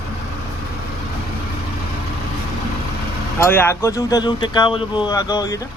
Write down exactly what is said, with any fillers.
ଆଉ ଆଗ ଯୋଉଟା ଯୋଉ ଟେକା ହବ ଯୋଉ ଆଗ ଇଏଟା